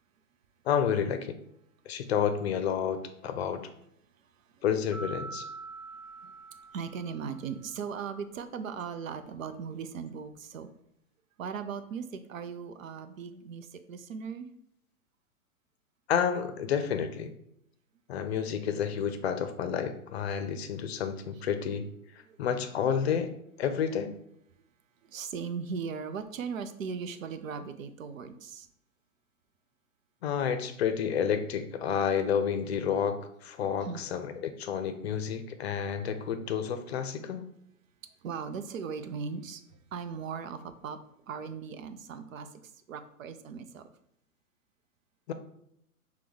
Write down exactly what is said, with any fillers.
I'm very lucky. She taught me a lot about perseverance. I can imagine. So, uh, we talked about a lot about movies and books. So, what about music? Are you a big music listener? Um, definitely. Uh, music is a huge part of my life. I listen to something pretty much all day, every day. Same here. What genres do you usually gravitate towards? Uh, it's pretty eclectic. I love indie rock, folk, some electronic music, and a good dose of classical. Wow, that's a great range. I'm more of a pop, R and B, and B, and some classics rock person myself.